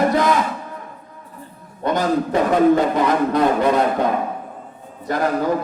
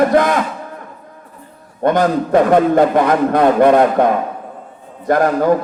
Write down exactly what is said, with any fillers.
Oman তাখাল্লাফা আনহা গরাকা, যারা নৌকা